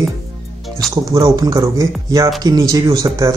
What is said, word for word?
इसको पूरा ओपन करोगे, या आपके नीचे भी हो सकता है।